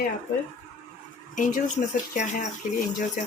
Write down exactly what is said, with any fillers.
यहाँ पर एंजल्स नज़र क्या है आपके लिए, एंजल्स या